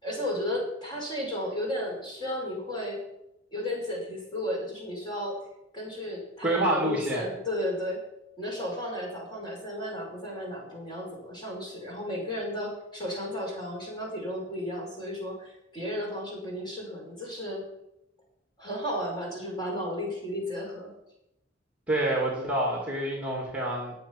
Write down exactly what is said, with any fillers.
而且我觉得它是一种有点需要你会有点解题思维的，就是你需要根据它规划路的路线，线。对对对，你的手放哪儿，脚放哪儿，现在迈哪步，再迈哪步，你要怎么上去？然后每个人的手长脚长、身高体重不一样，所以说别人的方式不一定适合你，就是很好玩吧，就是把脑力体力结合。对，我知道这个运动非常